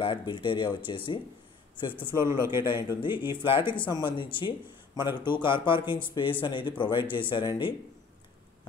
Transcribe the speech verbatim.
Flat built area వచ్చేసి fifth ఫ్లోర్లో locate అయి ఉంటుంది. ఈ ఫ్లాట్కి సంబంధించి మనకు టూ కార్ పార్కింగ్ స్పేస్ అనేది ప్రొవైడ్ చేశారండి.